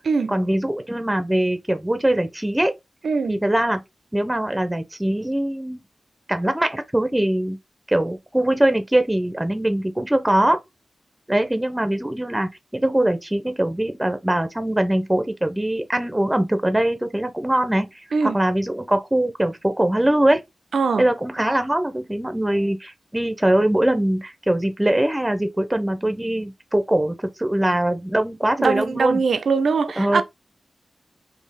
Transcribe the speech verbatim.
Ừm. Còn ví dụ như mà về, kiểu, vui chơi giải trí ấy, Ừm. thì thật ra là nếu mà, gọi là, giải trí cảm giác mạnh các thứ thì, kiểu, khu vui chơi này kia thì ở Ninh Bình thì cũng chưa có. Đấy, thế nhưng mà ví dụ như là những cái khu giải trí như, kiểu, Vi bà bà ở trong gần thành phố thì, kiểu, đi ăn uống ẩm thực ở đây tôi thấy là cũng ngon này, hoặc Ừm. là ví dụ có khu, kiểu, phố cổ Hoa Lư ấy, bây Ờ. giờ cũng khá là hot là tôi thấy mọi người đi. Trời ơi, mỗi lần, kiểu, dịp lễ hay là dịp cuối tuần mà tôi đi phố cổ thực sự là đông quá trời đông Đông đông luôn. nghẹt luôn, đúng hông? Ờ. Ơ